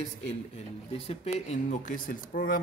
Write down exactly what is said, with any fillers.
es el, el D C P en lo que es el programa